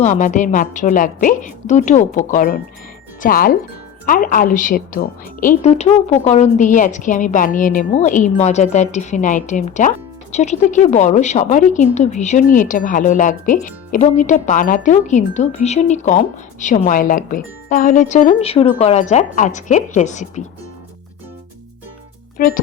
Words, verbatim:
আমাদের মাত্র লাগবে দুটো উপকরণ, চাল আর আলু সেদ্ধ। এই দুটো উপকরণ দিয়ে আজকে আমি বানিয়ে নেব এই মজাদার টিফিন আইটেমটা। ছোট থেকে বড় সবারই কিন্তু ভীষণই এটা ভালো লাগবে এবং এটা বানাতেও কিন্তু ভীষণই কম সময় লাগবে। তাহলে চলুন শুরু করা যাক আজকের রেসিপি।